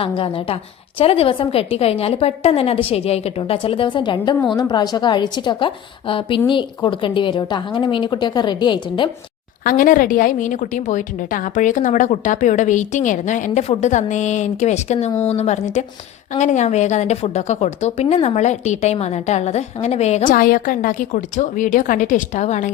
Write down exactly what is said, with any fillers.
തങ്കാന്ന് കേട്ടാ. ചില ദിവസം കെട്ടിക്കഴിഞ്ഞാൽ പെട്ടെന്ന് തന്നെ അത് ശരിയായി കിട്ടും കേട്ടോ. ചില ദിവസം രണ്ടും മൂന്നും പ്രാവശ്യമൊക്കെ അഴിച്ചിട്ടൊക്കെ പിന്നി കൊടുക്കേണ്ടി വരും കേട്ടോ. അങ്ങനെ മീനുക്കുട്ടിയൊക്കെ റെഡി ആയിട്ടുണ്ട്. അങ്ങനെ റെഡിയായി മീനുക്കുട്ടിയും പോയിട്ടുണ്ട് കേട്ടോ. അപ്പോഴേക്കും നമ്മുടെ കുട്ടാപ്പി ഇവിടെ വെയിറ്റിംഗ് ആയിരുന്നു. എൻ്റെ ഫുഡ് തന്നേ, എനിക്ക് വിശക്കുന്നു എന്ന് പറഞ്ഞിട്ട് അങ്ങനെ ഞാൻ വേഗം അതിൻ്റെ ഫുഡൊക്കെ കൊടുത്തു. പിന്നെ നമ്മൾ ടീ ടൈമാണ് കേട്ടോ ഉള്ളത്. അങ്ങനെ വേഗം ചായയൊക്കെ ഉണ്ടാക്കി കുടിച്ചു. വീഡിയോ കണ്ടിട്ട് ഇഷ്ടമാവുകയാണെങ്കിൽ